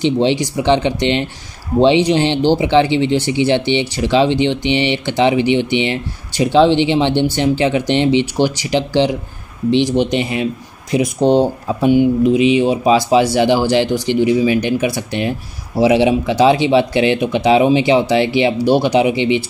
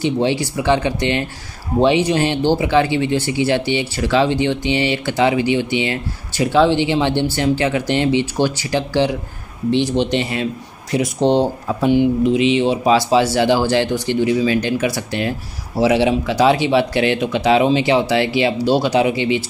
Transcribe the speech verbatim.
की बुआई किस प्रकार करते हैं। बुआई जो है दो प्रकार की विधियों से की जाती है, एक छिड़काव विधि होती है, एक कतार विधि होती है। छिड़काव विधि के माध्यम से हम क्या करते हैं, बीज को छिटक कर बीज बोते हैं, फिर उसको अपन दूरी और पास पास ज़्यादा हो जाए तो उसकी दूरी भी मेंटेन कर सकते हैं। और अगर हम कतार की बात करें तो कतारों में क्या होता है कि अब दो कतारों के बीच